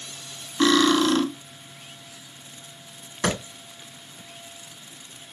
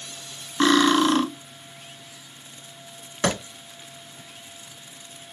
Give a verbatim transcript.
(no speech)